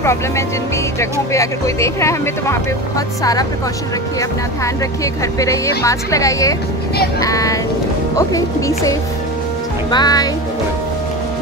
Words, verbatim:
Problem है जिन भी जगहों पे अगर कोई देख रहा है हमें, तो वहाँ पे बहुत सारा प्रिकॉशन रखिए, अपना ध्यान रखिए, घर पे रहिए, मास्क लगाइए and okay, be safe, bye.